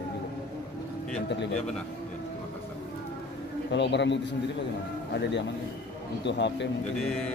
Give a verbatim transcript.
Iya, yang terlibat. Iya benar. Ya, Makassar. Kalau barang bukti sendiri bagaimana? Ada di aman untuk H P mungkin? Jadi